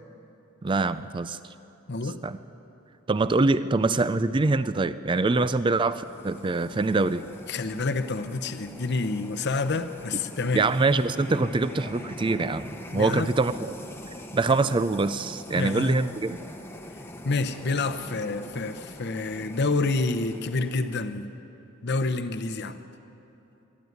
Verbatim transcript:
لا يا عم بتهزر. والله. استنى. طب ما تقول لي، طب ما, س... ما تديني هنت طيب، يعني قول لي مثلا بيلعب في, في... في انهي دوري. خلي بالك انت ما رضيتش تديني مساعده، بس يا تمام. عم ماشي، بس انت كنت جبت حروف كتير يا عم، وهو كان بيلعب. في تمن حروف. ده خمس حروف بس، يعني قول لي هنت كده. ماشي، بيلعب في في في دوري كبير جدا، دوري الانجليزي يا عم.